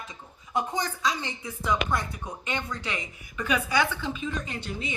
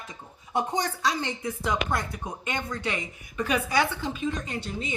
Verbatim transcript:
Of course, I make this stuff practical every day because as a computer engineer,